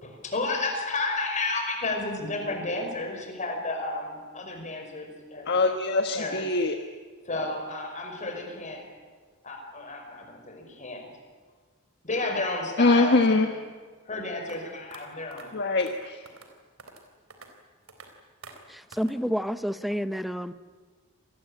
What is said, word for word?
Well, it's kind of now because it's different dancers. She had the um, other dancers. Oh yeah, she parents. did. So uh, I'm sure they can't. Uh, well, I'm not gonna say they can't. They have their own style. Mm-hmm. So her dancers are gonna have their own. Right. Some people were also saying that um